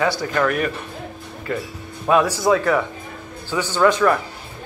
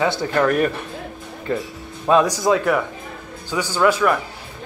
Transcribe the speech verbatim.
Fantastic. How are you? Good. Wow, this is like a, so this is a restaurant.